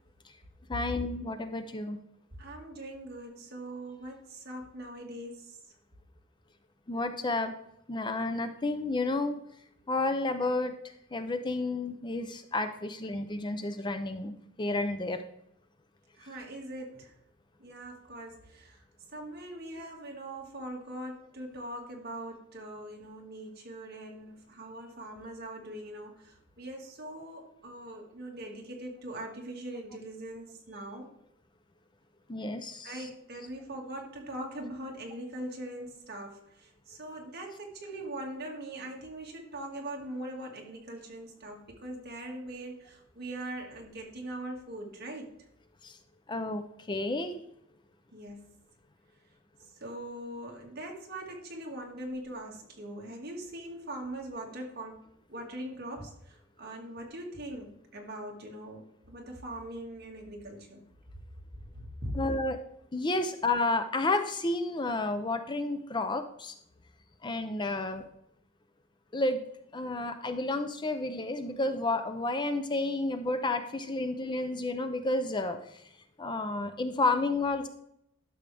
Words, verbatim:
Fine, what about you? I'm doing good. So, what's up nowadays? What's up? Nah, nothing, you know, all about everything is artificial intelligence is running here and there. Huh, is it? Yeah, of course. Somewhere we have, you know, forgot to talk about, uh, you know, nature and f- how our farmers are doing. You know, we are so, uh, you know, dedicated to artificial intelligence now, Yes. right? That we forgot to talk about agriculture and stuff. So that's actually wonder me. I think we should talk about more about agriculture and stuff because there where we are uh, getting our food, right? Okay. Yes. So that's what actually wonder me to ask you. Have you seen farmers water crop, watering crops? And what do you think about, you know, about the farming and agriculture? Uh, yes, uh, I have seen uh, watering crops and uh, like uh, I belongs to a village because wh- why I'm saying about artificial intelligence, you know, because uh, uh, in farming also